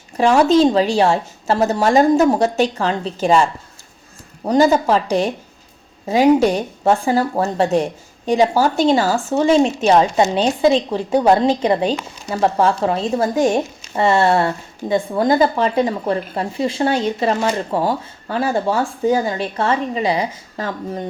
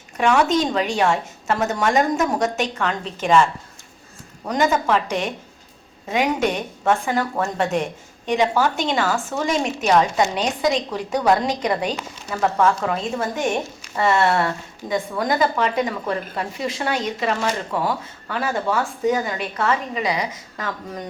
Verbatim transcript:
கிராதியின் வழியாய் தமது மலர்ந்த முகத்தை காண்பிக்கிறார். உன்னத பாட்டு ரெண்டு வசனம் ஒன்பது. இதில் பார்த்தீங்கன்னா சூலைமித்தியால் தன் நேசரை குறித்து வர்ணிக்கிறதை நம்ம பார்க்குறோம். இது வந்து இந்த உன்னத பாட்டு நமக்கு ஒரு கன்ஃபியூஷனாக இருக்கிற மாதிரி இருக்கும். ஆனால் அதை வாசித்து அதனுடைய காரியங்களை நான்